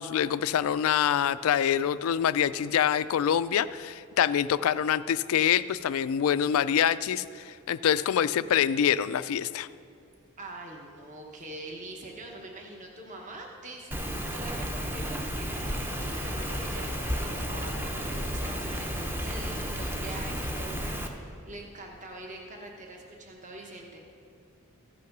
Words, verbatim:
luego empezaron a traer otros mariachis ya de Colombia, también tocaron antes que él, pues también buenos mariachis, entonces como dice, prendieron la fiesta. Ay, no, qué delicia. Yo no me imagino tu mamá. Dice... Le encantaba ir en carretera escuchando a Vicente.